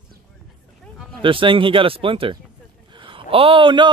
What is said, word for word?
They're saying he got a splinter. Oh no!